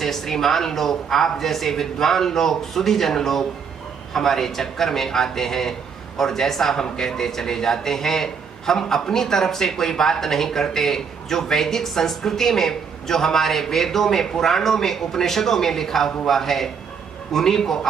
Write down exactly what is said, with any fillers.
श्रीमान लोग, आप जैसे विद्वान लोग, सुधीजन लोग हमारे चक्कर में आते हैं और जैसा हम कहते चले जाते हैं। हम अपनी तरफ से कोई बात नहीं करते। जो वैदिक संस्कृति में, जो हमारे वेदों में, पुराणों में, उपनिषदों में लिखा हुआ है, उन्हीं को